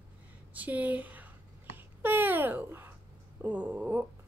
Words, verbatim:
七、六、五。